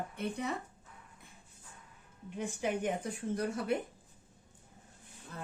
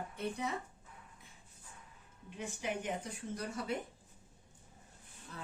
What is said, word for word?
এটা ড্রেসটাই যে এত সুন্দর হবে।